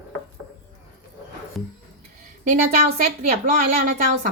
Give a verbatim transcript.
นี่นะเจ้าเซ็ตเรียบร้อยแล้วนะเจ้า